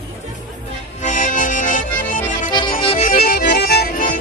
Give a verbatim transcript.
(no speech)